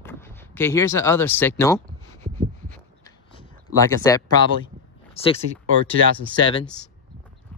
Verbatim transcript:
Okay, here's the other signal. Like I said, probably sixty or two thousand sevens.